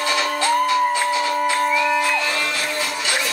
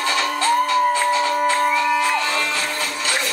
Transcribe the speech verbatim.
(no speech)